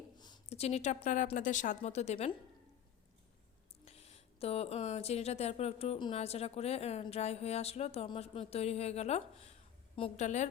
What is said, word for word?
চিনিটা আপনারা আপনাদের স্বাদ মতো দেবেন। তো চিনিটা দেওয়ার পর একটু নাড়াচাড়া করে ড্রাই হয়ে আসলো, তো আমার তৈরি হয়ে গেল মুগ ডালের